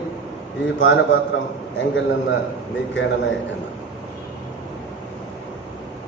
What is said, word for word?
ഈ പാനപാത്രം എങ്കിൽ നിന്ന് നീക്കേണമേ എന്ന്.